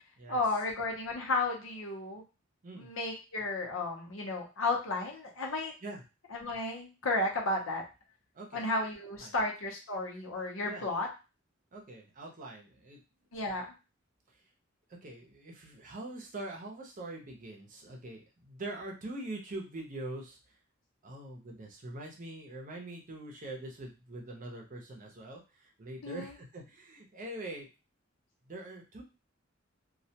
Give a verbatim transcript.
Oh, Yes. regarding on how do you Mm. make your um, you know, outline? Am I Yeah. am I correct about that? On Okay. how you Fine. start your story or your Yeah. plot? Okay. Outline. It, Yeah. okay. If how the start how a story begins. Okay. There are two YouTube videos. Oh goodness. Reminds me remind me to share this with with another person as well later. Mm-hmm. Anyway, there are two.